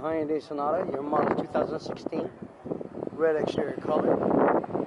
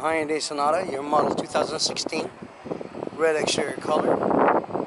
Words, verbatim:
Hyundai Sonata, your model two thousand sixteen, red exterior color.